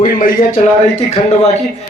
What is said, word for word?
पूरी मैया चला रही थी खंडवा की।